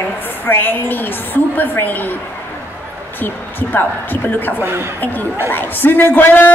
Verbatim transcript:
friendly, super friendly. Keep keep out, keep a lookout for me. Thank you. Bye bye.